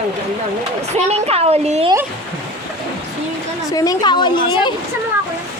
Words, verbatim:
Swimming ka, Oli? Swimming ka na. Swimming ka, Oli? Saan mo ako yan?